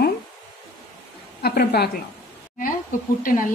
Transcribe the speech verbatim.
அப்புறம் பார்க்கலாம். இப்போ புட்டு நல்லா